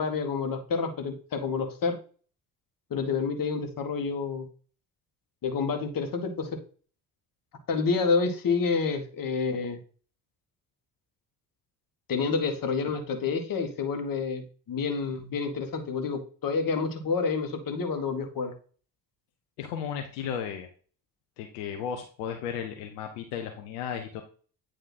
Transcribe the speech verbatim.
rápida como los Terras, pero te- o sea, como los Zerg, pero te permite ahí un desarrollo de combate interesante. Entonces, hasta el día de hoy sigue eh, teniendo que desarrollar una estrategia y se vuelve bien, bien interesante. Como te digo, todavía quedan muchos jugadores y me sorprendió cuando volví a jugar. Es como un estilo de, de que vos podés ver el, el mapita y las unidades y todo.